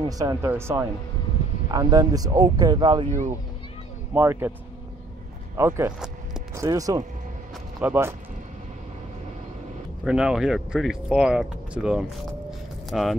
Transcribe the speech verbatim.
center sign, and then this OK value market. Okay, see you soon. Bye bye. We're now here pretty far up to the uh,